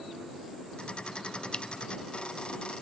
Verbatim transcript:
(no speech)